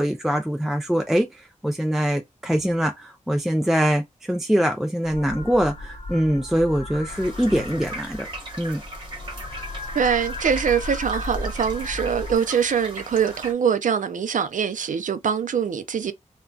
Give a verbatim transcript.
可以抓住它说，哎，我现在开心了，我现在生气了，我现在难过了。嗯，所以我觉得是一点一点来的。嗯。对，这是非常好的方式，尤其是你可以通过这样的冥想练习，就帮助你自己